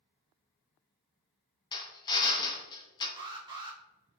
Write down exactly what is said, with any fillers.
(no speech)